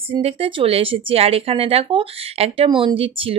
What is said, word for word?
Scene দেখতে চলে এসেছি। আর এখানে দেখো একটা মন্দির ছিল,